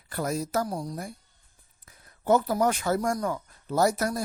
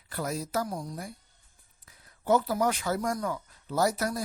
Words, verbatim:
ใครตั้งมองไหนก็ต้องมาใช้มันเนาะหลายทั้งใน